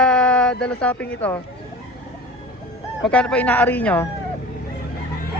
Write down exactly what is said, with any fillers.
Dala saping ito. Magkano pa inaari nyo?